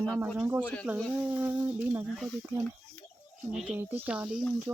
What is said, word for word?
mà mà con cô sắp lửa đi mà con cô đi theo này mà chị tới cho đi cho